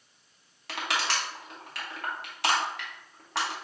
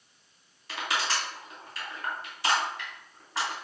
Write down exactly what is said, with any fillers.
(no speech)